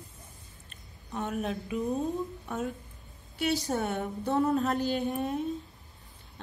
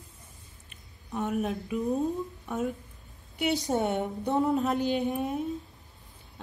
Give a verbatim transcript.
और लड्डू और केसर दोनों नहा लिए हैं।